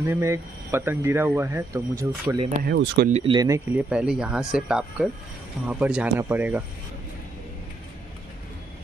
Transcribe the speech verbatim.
सामने में एक पतंग गिरा हुआ है तो मुझे उसको लेना है। उसको लेने के लिए पहले यहाँ से टाप कर वहाँ पर जाना पड़ेगा।